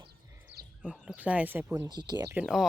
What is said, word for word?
ลูกชายใส่ผุนขี้เกียจจนอ้อ